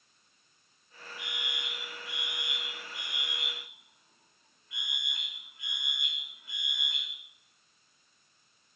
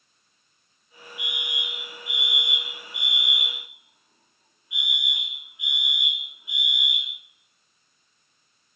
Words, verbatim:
(no speech)